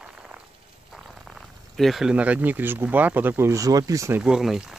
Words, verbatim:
Приехали на родник Ришгуба по такой живописной горной